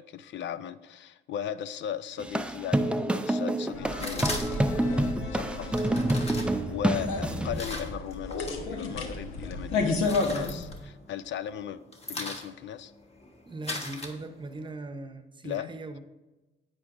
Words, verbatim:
في العمل، وهذا الص الصديق يعني ص صديق وقال لي أن الرومان وصلوا إلى المغرب إلى مدينة مكناس. هل تعلم مدينة مكناس؟ لا، دي برضك مدينة لا؟ سياحية و